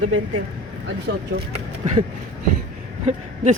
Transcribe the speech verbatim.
twenty, ah, eighteen.